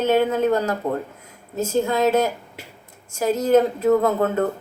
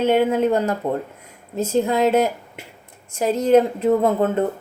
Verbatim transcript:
എഴുന്നള്ളി വന്നപ്പോൾ മിശിഹായുടെ ശരീരം രൂപം കൊണ്ടു.